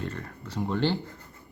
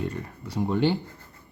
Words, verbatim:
무슨 권리?